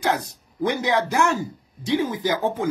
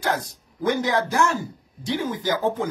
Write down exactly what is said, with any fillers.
when they are done dealing with their opponents,